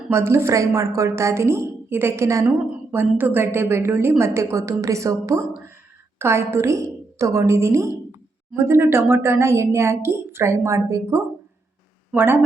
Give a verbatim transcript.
ಮೊದಲು ಫ್ರೈ ಮಾಡ್ಕೊಳ್ತಾ ಇದ್ದೀನಿ. ಇದಕ್ಕೆ ನಾನು ಒಂದು ಗಡ್ಡೆ ಬೆಳ್ಳುಳ್ಳಿ ಮತ್ತು ಕೊತ್ತಂಬರಿ ಸೊಪ್ಪು, ಕಾಯಿ ತುರಿ ತೊಗೊಂಡಿದ್ದೀನಿ. ಮೊದಲು ಟೊಮೊಟೊನ ಎಣ್ಣೆ ಹಾಕಿ ಫ್ರೈ ಮಾಡಬೇಕು. ಒಣ